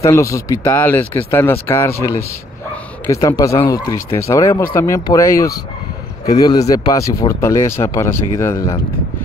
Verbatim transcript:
están los hospitales, que están las cárceles, que están pasando tristeza. Oremos también por ellos, que Dios les dé paz y fortaleza para seguir adelante.